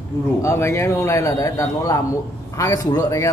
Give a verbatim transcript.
Đủ. À, và anh em hôm nay là đấy đặt nó làm một hai cái sủ lợn anh em.